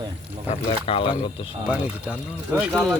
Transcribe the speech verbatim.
পানি কি টান